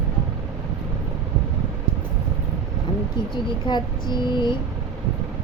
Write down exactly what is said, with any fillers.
আমি খিচুড়ি খাচ্ছি,